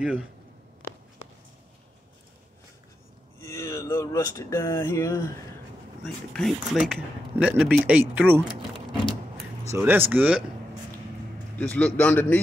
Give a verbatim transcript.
Yeah. Yeah, a little rusted down here. Like the paint flaking. Nothing to be ate through. So that's good. Just looked underneath.